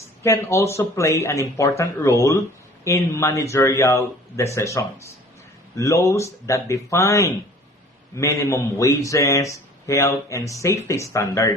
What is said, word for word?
can also play an important role in managerial decisions. Laws that define minimum wages, health, and safety standards